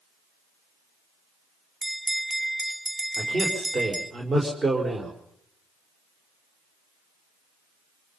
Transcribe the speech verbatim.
I can't stay. I must go now.